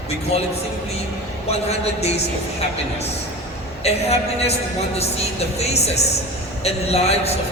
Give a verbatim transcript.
We call it simply one hundred days of happiness. A happiness we want to see the faces and lives of